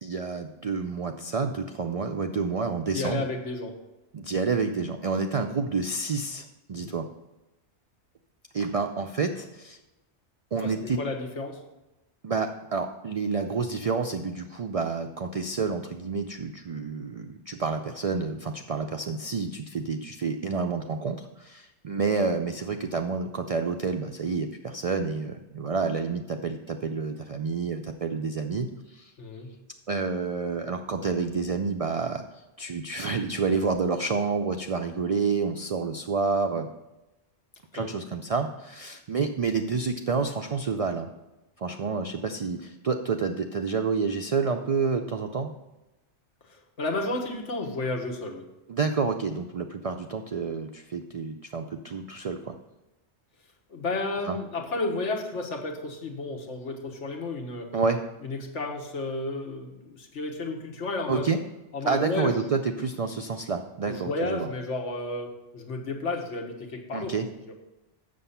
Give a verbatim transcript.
Il y a deux mois de ça, deux-trois mois, ouais deux mois, en D'y aller décembre. avec des gens. D'y aller avec des gens et on était un groupe de six, dis-toi. Et ben, en fait, on Ah, c'était quoi était la différence? bah, alors les la grosse différence, c'est que du coup, bah, quand tu es seul entre guillemets, tu tu tu parles à personne, enfin tu parles à personne si, tu te fais des tu fais énormément de rencontres, mais heu, mais c'est vrai que tu as moins quand tu es à l'hôtel, bah, ça y est, il y a plus personne et heu, et voilà, à la limite, tu appelles tu appelles, heu, ta famille, heu, tu appelles des amis. Mmh mh. Heu, alors que quand tu es avec des amis, bah, tu tu vas tu vas les voir dans leur chambre, tu vas rigoler, on sort le soir, heu, plein de choses comme ça. Mais mais les deux expériences franchement se valent, hein. Franchement, heu, je sais pas si toi toi tu as dé tu as déjà voyagé seul un peu, de temps en temps? Bah, la majorité du temps, je voyage seul, oui. D'accord, OK, donc la plupart du temps te tu fais tes tu fais un peu tout, tout seul, quoi? C'est Ben, ça? après le voyage, tu vois, ça peut être aussi, bon, sans jouer trop sur les mots, une, heu, Ouais. une expérience, heu, spirituelle ou culturelle en OK. mode en Ah mode d'accord, ouais, ouais, donc toi, je tu es plus dans ce sens-là. je D'accord, OK, je voyage, mais vois. genre, heu, je me déplace, je vais habiter quelque part OK. d'autre, tu vois?